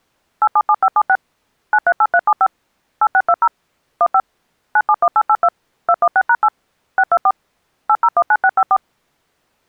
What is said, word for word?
(no speech)